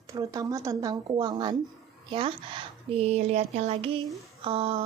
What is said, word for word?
terutama tentang keuangan ya. Dilihatnya lagi uh,